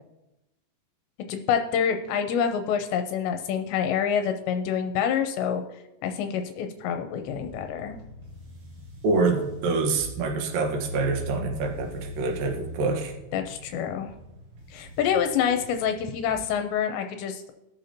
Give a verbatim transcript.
It, but there, I do have a bush that's in that same kind of area that's been doing better, so I think it's it's probably getting better. Or those microscopic spiders don't infect that particular type of bush. That's true. But it was nice because, like, if you got sunburned, I could just